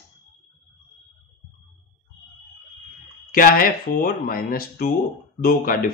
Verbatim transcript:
क्या है, four minus two, दो का डिफरेंस